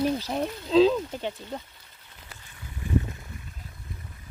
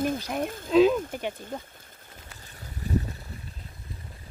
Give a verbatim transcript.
นี่ใช้ไปจัดสีด้วย